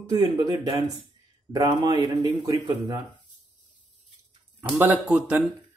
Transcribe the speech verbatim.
கூத்து என்பது dance, drama இரண்டையும் குறிப்பதுதான். அம்பலக்கூத்தன்